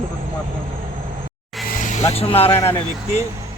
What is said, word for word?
లక్ష్మీనారాయణ అనే వ్యక్తి